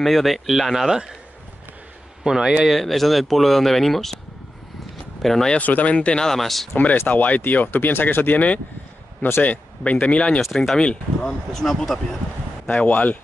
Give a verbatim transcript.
en medio de la nada. Bueno, ahí es donde el pueblo de donde venimos, pero no hay absolutamente nada más. Hombre, está guay, tío. Tú piensas que eso tiene, no sé, veinte mil años, treinta mil. Es una puta piedra. Da igual.